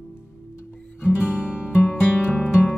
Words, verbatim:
(no speech)